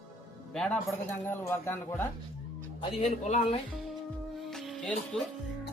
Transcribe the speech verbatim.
బేడా బుడగ జంగాల వర్గాన్ని కూడా పదిహేను కులాలని చేరుస్తూ